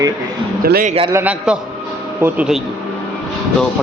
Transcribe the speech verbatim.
ચાલે ગાડલા નાખતો પોતું થઈ ગયું તો